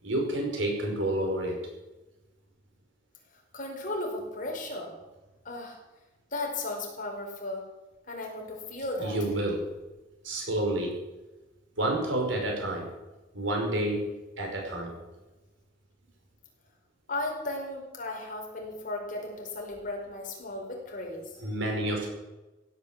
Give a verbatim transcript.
You can take control over it. Control over pressure. Ah, that sounds powerful, and I want to feel You that. will, slowly, one thought at a time, one day at a time. I think I have been forgetting to celebrate my small victories. Many of